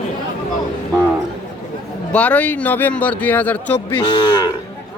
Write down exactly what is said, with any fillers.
বারোই নভেম্বর দুই হাজার চব্বিশ